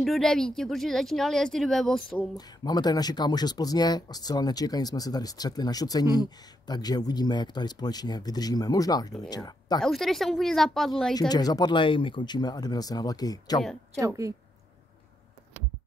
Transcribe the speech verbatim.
Do devíti, protože začínali jezdit ve osm. Máme tady naše kámoše z Plzně a zcela nečekaně jsme se tady střetli na šocení, hmm. takže uvidíme, jak tady společně vydržíme, možná až do večera. Jo. Tak. Já už tady jsem úplně zapadlej. Čím tak... zapadlej, my končíme a jdeme zase na vlaky. Čau. Jo. Čau. Čau.